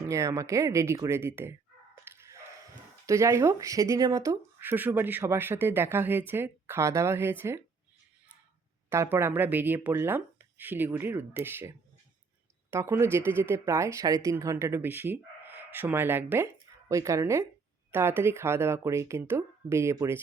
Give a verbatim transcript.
আমাকে রেডি করে দিতে। তো যাই হোক, সেদিনের মতো শ্বশুরবাড়ি সবার সাথে দেখা হয়েছে, খাওয়া দাওয়া হয়েছে, তারপর আমরা বেরিয়ে পড়লাম শিলিগুড়ির উদ্দেশ্যে। তখনও যেতে যেতে প্রায় সাড়ে তিন ঘন্টারও বেশি সময় লাগবে, ওই কারণে তাড়াতাড়ি খাওয়া দাওয়া করেই কিন্তু বেরিয়ে পড়েছে।